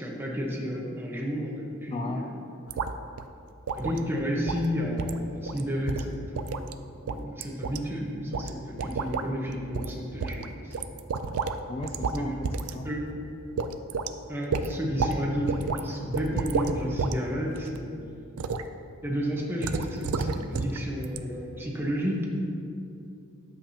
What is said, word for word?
想t'inquiéter un jour, et puis... Ouais. Donc tu réussis à se libérer de cette, cette habitude, ça c'est effectivement bénéfique pour la santé. Moi, ça c'est que euh, ceux qui sont addicts, qui sont dépendants de la cigarette, il y a deux aspects, je pense, c'est l'addiction psychologique.